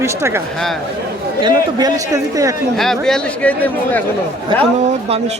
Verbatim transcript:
বিশ টাকা। হ্যাঁ, এখানে তো বিয়াল্লিশ কেজিতে এখনো। হ্যাঁ, বিয়াল্লিশ কেজিতে এখনো এখনো বানিশ